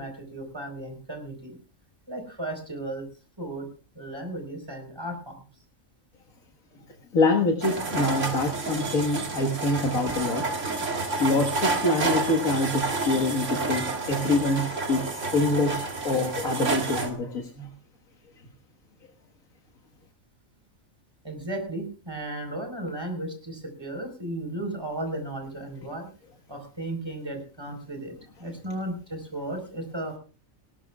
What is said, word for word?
met with your family and community, like festivals, food, languages, and art forms. Languages, now that's something I think about a lot. Lots of languages are disappearing because everyone speaks English or other big languages now. Exactly, and when a language disappears, you lose all the knowledge and way of thinking that comes with it. It's not just words, it's the